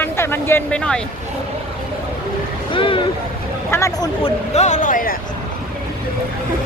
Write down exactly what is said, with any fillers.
แต่มันเย็นไปหน่อยอืมถ้ามันอุ่นๆก็อร่อยแหละ